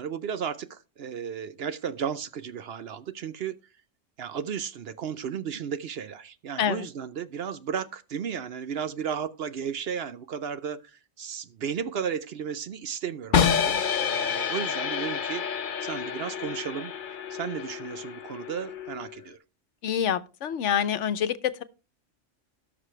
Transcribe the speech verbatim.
Bu biraz artık, eee, gerçekten can sıkıcı bir hâl aldı. Çünkü ya, adı üstünde kontrolün dışındaki şeyler. Yani, o Evet. yüzden de biraz bırak, değil mi yani? Hani, biraz bir rahatla, gevşe yani. Bu kadar da s beni bu kadar etkilemesini istemiyorum açıkçası. Eee, o yüzden de dedim ki seninle biraz konuşalım. Sen ne düşünüyorsun bu konuda merak ediyorum. İyi yaptın. Yani, öncelikle tab